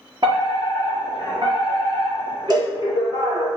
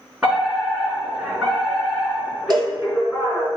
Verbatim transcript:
(no speech)